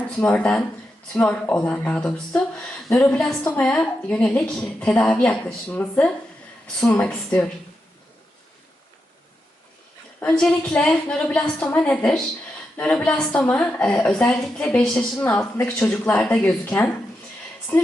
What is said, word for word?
tümörden, tümör olan daha doğrusu nöroblastomaya yönelik tedavi yaklaşımımızı sunmak istiyorum. Öncelikle nöroblastoma nedir? Nöroblastoma özellikle beş yaşının altındaki çocuklarda gözüken